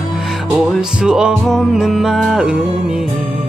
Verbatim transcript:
올 수 없는 마음이